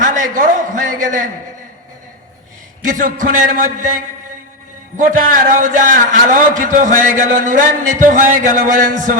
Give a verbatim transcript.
হালে গরক হয়ে গেলেন। কিছুক্ষণের মধ্যে গোটা রওজা আলোকিত হয়ে গেল, নূরান্বিত হয়ে গেল। বলেন